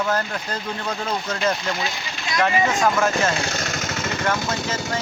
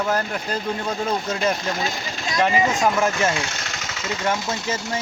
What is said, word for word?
रस्त्याच्या दोन्ही बाजूला उकरडे असल्यामुळे गाण्याचं साम्राज्य आहे. तरी ग्रामपंचायतनं